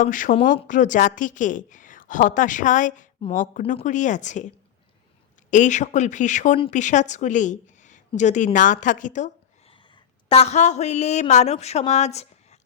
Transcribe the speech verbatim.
এবং সমগ্র জাতিকে হতাশায় মগ্ন করিয়াছে। এই সকল ভীষণ পিশাচগুলি যদি না থাকিত, তাহা হইলে মানব সমাজ